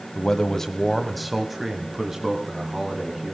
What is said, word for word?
The weather was warm and sultry and put us both in a holiday humor.